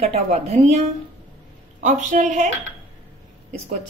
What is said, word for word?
कटा हुआ धनिया ऑप्शनल है, इसको